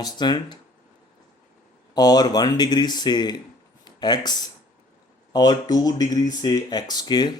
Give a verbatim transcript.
constant और one degree से x और टू डिग्री से एक्स स्क्वेयर